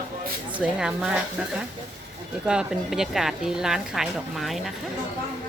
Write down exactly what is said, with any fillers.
สวยงามมากนะคะนี่ก็เป็นบรรยากาศที่ร้านขายดอกไม้นะคะ